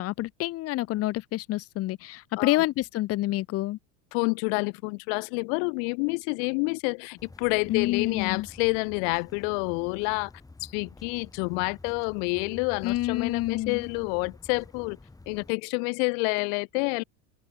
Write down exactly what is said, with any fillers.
అప్పుడు టింగ్ అని ఒక నోటిఫికేషన్ ఒస్తుంది. ఆ! అప్పుడేమనిపిస్తుంటుంది మీకు? ఫోను చూడాలి, ఫోను చూడాలి. అసలెవరు ఏం మెసేజ్, ఏం మెసేజ్ ఇప్పుడైతే లేని హ్మ్. యాప్స్ లేదండి. ర్యాపిడో, ఓలా, స్విగ్గీ, జొమాటో, మెయిలు, అనవసరమైన హ్మ్. మెసేజ్‌లు, వాట్సాపు, ఇంక టెక్స్ట్ మెసేజ్‌లలైతే